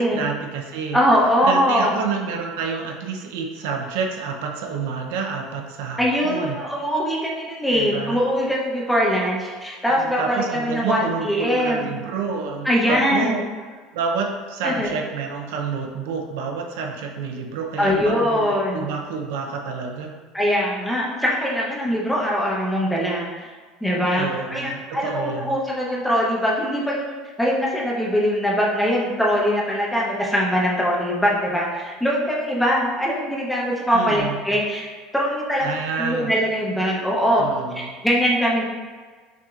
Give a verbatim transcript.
Dati kasi, dati ako Oo. na meron tayong at least eight subjects, apat sa umaga, apat sa Ayun, hapon. umuuwi kami nun, 'Di eh, ba? umuuwi kami before lunch, tapos Hmm, babalik tapos ang kami ng ganyan one puro-puro na P-M. libro, ang Ayan. tatlo, bawat subject meron kang notebook, bawat subject may libro, kaya parang Ayun. kuba-kuba ka talaga. Kaya nga, tsaka kailangan ang libro araw-araw mong dala, 'di ba? Ay, Kaya oo, alam totoo mo yan. umuuso na yung trolley bag, hindi pa yung ngayon kasi nabibili na bag ngayon trolley na talaga, may kasama ng trolley bag, 'di ba? Noon kami iba, alam mo yung ginagamit sa mga Mm. palengke, trolley talaga ta's Ah. nilalagay yung bag, oo, Oo. ganyan kami